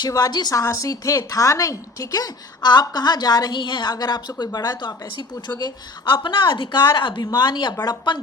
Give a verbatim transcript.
शिवाजी साहसी थे, था नहीं। ठीक है, आप कहाँ जा रही हैं, अगर आपसे कोई बड़ा है तो आप ऐसे ही पूछोगे। अपना अधिकार, अभिमान या बड़प्पन